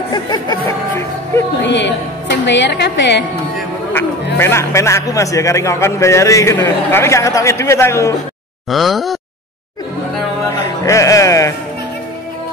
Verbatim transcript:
Oh iya, sing bayar kabeh. Penak, penak aku Mas ya kari ngongkon bayari gitu. Tapi gak ngetoke duit aku. Hah? Heeh.